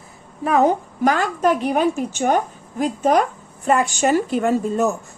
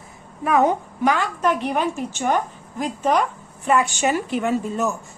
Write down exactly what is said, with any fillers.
Now mark the given picture with the fraction given below.